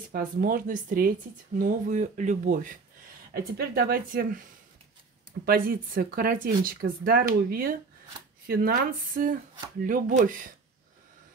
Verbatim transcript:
возможность встретить новую любовь. А теперь давайте позиция коротенько. Здоровье, финансы, любовь.